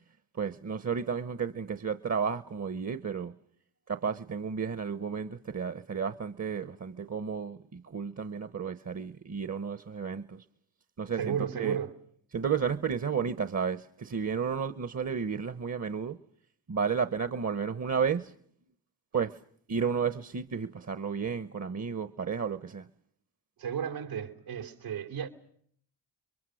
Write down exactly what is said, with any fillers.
Pues no sé ahorita mismo en qué, en qué ciudad trabajas como D J, pero capaz si tengo un viaje en algún momento estaría, estaría bastante, bastante cómodo y cool también aprovechar y, y ir a uno de esos eventos. No sé, Seguro, siento que, seguro. siento que son experiencias bonitas, ¿sabes? Que si bien uno no, no suele vivirlas muy a menudo, vale la pena como al menos una vez, pues ir a uno de esos sitios y pasarlo bien con amigos, pareja o lo que sea. Seguramente, este, y